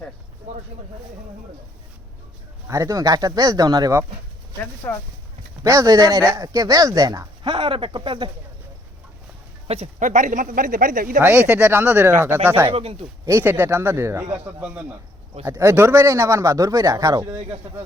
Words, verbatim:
আরে তুমি গাছটা পেঁচ দাও না রে বাপ। পেঁচ দেয় না রে, কে পেঁচ দেয় না? হ্যাঁ আরে বেক পেঁচ দে হচ্ছে। ওই বাড়ি দে মাথা বাড়ি দে বাড়ি দে। এই সাইডটা টান্দা ধরে রাখ চাচা, এই সাইডটা টান্দা ধরে রাখ। এই গাছটা বাঁধবেন না, ওই ধরবে রে না বানবা, ধরবে রা খারাপ।